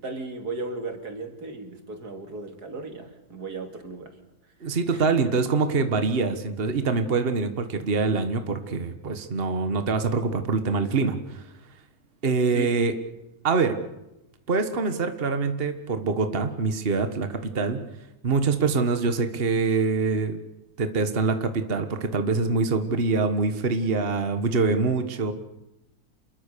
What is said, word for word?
Tal y voy a un lugar caliente y después me aburro del calor y ya voy a otro lugar. Sí, total, y entonces como que varías, entonces, y también puedes venir en cualquier día del año porque pues no, no te vas a preocupar por el tema del clima. Sí, Eh, a ver, puedes comenzar claramente por Bogotá, mi ciudad, la capital. Muchas personas yo sé que detestan la capital porque tal vez es muy sombría, muy fría, llueve mucho.